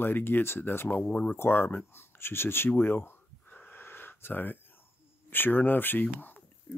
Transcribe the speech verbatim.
lady gets it. That's my one requirement. She said she will. So, sure enough, she